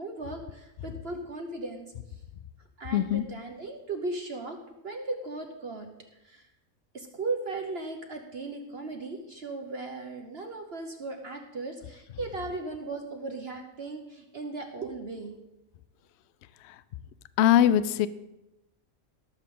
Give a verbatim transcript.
homework with full confidence and Mhm. pretending to be shocked when we got caught. School felt like a daily comedy show where none of us were actors, yet everyone was overreacting in their own way. I would say